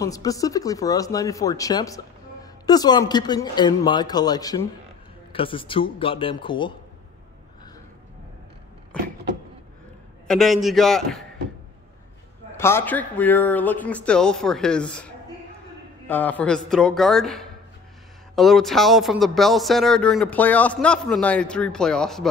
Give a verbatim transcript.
one specifically for us, ninety-four champs. This one I'm keeping in my collection because it's too goddamn cool. And then you got Patrick. We're looking still for his uh, for his throw guard. A little towel from the Bell Center during the playoffs, not from the ninety-three playoffs, but